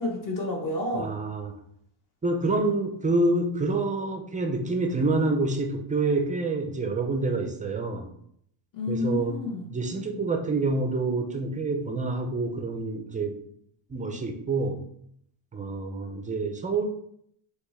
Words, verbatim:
생각이 들더라고요. 아, 그, 그런, 그, 그렇게 느낌이 들 만한 곳이 도쿄에 꽤 이제 여러 군데가 있어요. 그래서 음, 이제 신주쿠 같은 경우도 좀 꽤 번화하고 그런 이제 멋이 있고, 어, 이제 서울